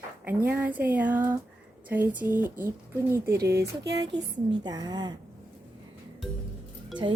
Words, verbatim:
안녕하세요. 저희 집 이쁜이들을 소개하겠습니다. 저희